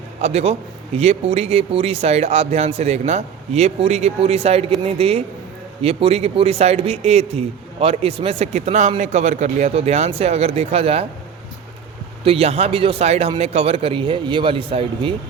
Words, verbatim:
अब देखो ये पूरी की पूरी साइड आप ध्यान से देखना, ये पूरी की पूरी साइड कितनी थी, ये पूरी की पूरी साइड भी ए थी और इसमें से कितना हमने कवर कर लिया। तो ध्यान से अगर देखा जाए तो यहाँ भी जो साइड हमने कवर करी है, ये वाली साइड भी